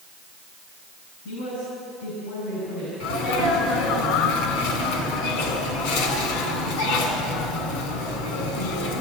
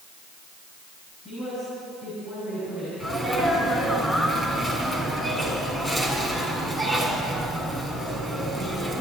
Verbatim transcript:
He was, if one way to put it,